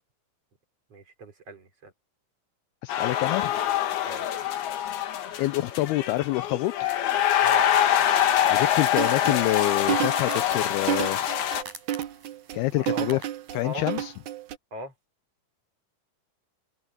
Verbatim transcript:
ماشي، طب اسألني اسأل. اسألك انا. الاخطبوط، عارف الاخطبوط؟ جبت الكائنات اللي شافها دكتور، الكائنات اللي كانت موجودة في عين شمس. اه